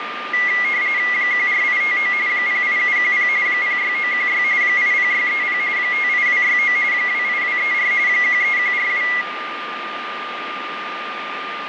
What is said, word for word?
(no speech)